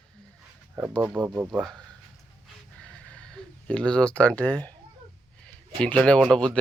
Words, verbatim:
అబ్బాబ్బాబ్బా ఇల్లు చూస్తా అంటే ఇంట్లోనే ఉండబుద్ధి